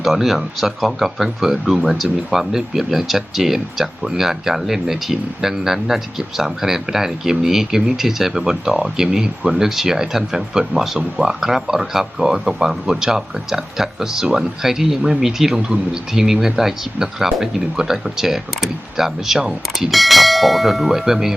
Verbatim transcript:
ต่อเนื่องสอดคล้องกับแฟรงก์เฟิร์ตดูเหมือนจะมีความได้เปรียบอย่างชัดเจนจากผลงานการเล่นในถิ่นดังนั้นน่าจะเก็บสามคะแนนไปได้ในเกมนี้เกมนี้เทใจไปบนต่อเกมนี้ควรเลือกเชียร์ไอ้ท่านแฟรงก์เฟิร์ตเหมาะสมกว่าครับเอาละครับขอให้ฟังทุกคนชอบก็จัดขัดก็สวนใครที่ยังไม่มีที่ลงทุนผมจะทิ้งลิงก์ไว้ใต้คลิปนะครับและอย่าลืมกดไลค์กดแชร์กดกระดิ่งตามในช่องทีเด็ดขับของเราด้วยเพื่อไม่